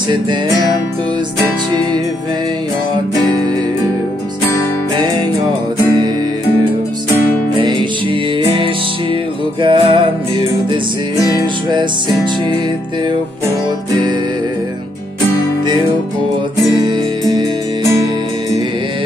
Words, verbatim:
Sedentos de ti, vem, ó Deus, vem, ó Deus, enche este lugar. Meu desejo é sentir teu poder, teu poder.